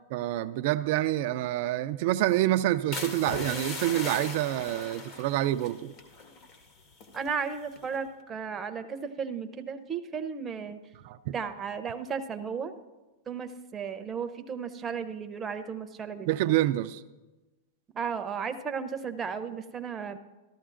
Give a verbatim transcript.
فبجد يعني انا، انت مثلا ايه مثلا في الصوت اللي ع- يعني ايه الفيلم اللي عايزه تتفرج عليه برضو؟ انا عايزه اتفرج آه، على كذا فيلم كده. في فيلم آه، بتاع لا مسلسل هو توماس، آه، اللي هو فيه توماس شلبي، اللي بيقولوا عليه توماس شلبي بيكي ده. بلندرز. اه اه عايز اتفرج على المسلسل ده قوي، بس انا